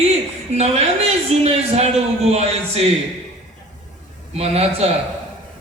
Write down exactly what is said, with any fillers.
नव्याने जुने झाड उगवायचे. मनाचा